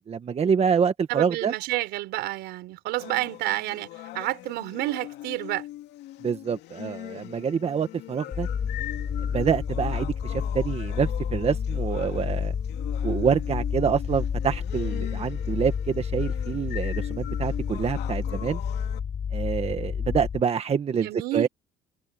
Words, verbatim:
لمّا جالي بقى وقت بسبب الفراغ ده المشاغل بقى يعني، خلاص بقى أنت يعني قعدت مهملها كتير بقى. بالضبط آه، لمّا جالي بقى وقت الفراغ ده، بدأت بقى أعيد اكتشاف تاني نفْسي في الرسم و و وارجع كده أصلًا فتحت ال عندي دولاب كده شايل فيه الرسومات بتاعتي كلّها بتاعة زمان، آآ بدأت بقى أحِن جميل. للذكريات